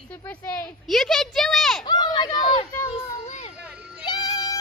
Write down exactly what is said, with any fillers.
Super safe. You can do it! Oh my God!